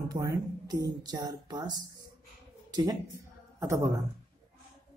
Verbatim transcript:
Point तीन चार पाच, ठीक आहे. आता बघा